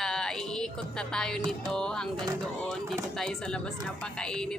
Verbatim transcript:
Uh, iikot na tayo nito hanggang doon. Dito tayo sa labas, napakainit.